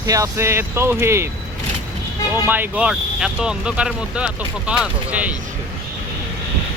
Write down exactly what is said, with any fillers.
আছে তৌহিদ। ও মাই গড, এত অন্ধকারের মধ্যে এত ফোকাস সেই।